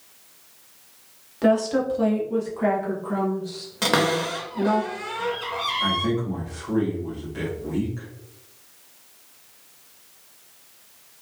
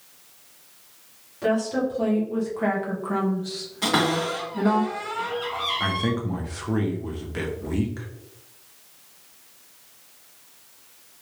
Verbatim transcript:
Dust a plate with cracker crumbs. You know? I think my three was a bit weak.